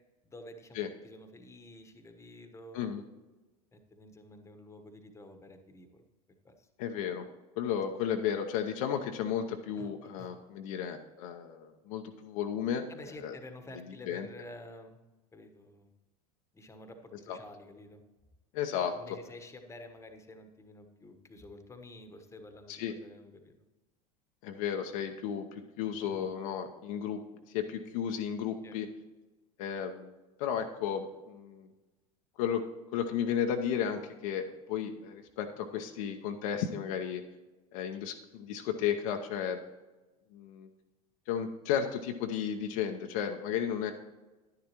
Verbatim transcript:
dove diciamo tutti Sì. sono felici, capito? Mh. E tendenzialmente è un luogo di ritrovo caratteripolo, per questo. È vero, quello quello è vero. Cioè diciamo che c'è molta più, uhm, come dire, uhm, molto più volume, Vabbè sì, è ehm, terreno di di fertile per, gente. capito, diciamo rapporti Esatto. sociali, capito? Invece Esatto. se esci a bere magari sei un attimino più chiuso col tuo amico, stai parlando di Sì. cose che non capito? È vero, sei più più chiuso, no, in grupp si è più chiusi in Sì. gruppi, ehm, però ecco, mhmm, quello quello che mi viene da dire è anche che poi, ehm, rispetto a questi contesti magari, ehm, in dis in discoteca, cioè, mhmm, c'è un certo tipo di di gente, cioè magari non è